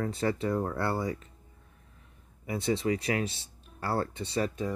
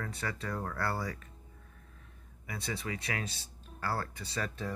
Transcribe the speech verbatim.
in Seto or Alec, and since we changed Alec to Seto,